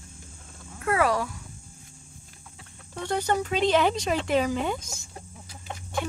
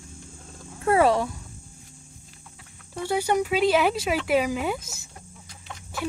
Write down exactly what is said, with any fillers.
Girl, those are some pretty eggs right there, miss. Can